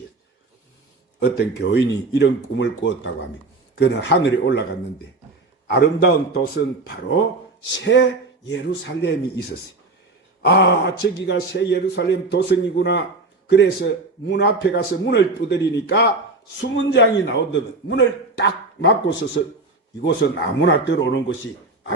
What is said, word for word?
어떤 교인이 이런 꿈을 꾸었다고 합니다. 그는 하늘에 올라갔는데 아름다운 돛은 바로 새 예루살렘이 있었어요. 아, 저기가 새 예루살렘 도성이구나. 그래서 문 앞에 가서 문을 두드리니까 수문장이 나오더니 문을 딱 막고 서서 이곳은 아무나 들어오는 것이